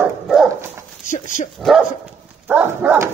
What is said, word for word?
Shut, shut, shut.